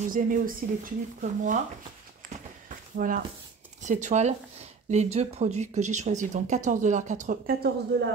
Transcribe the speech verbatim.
vous aimez aussi les tulipes comme moi. Voilà, ces toiles, les deux produits que j'ai choisis. Donc quatorze dollars